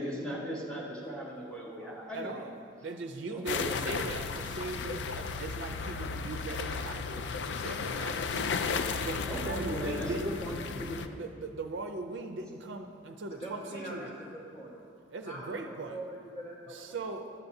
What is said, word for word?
It's not, it's not describing the oil we have. I know. They just use it. It's like people use it. The, the, the royal we didn't come until the twelfth century. That's a great point. So